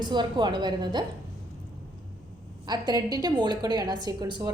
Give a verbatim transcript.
Sequence വർക്കുമാണ് വരുന്നത്. ആ ത്രെഡിൻ്റെ മുകളിൽ കൂടെയാണ് ആ സീക്വൻസ് വർക്ക്